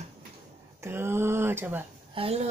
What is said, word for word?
Tuh, coba. Halo.